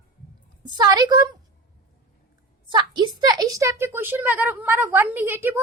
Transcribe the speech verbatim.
सारे को हम इस इस टाइप के क्वेश्चन में अगर हमारा वन निगेटिव हो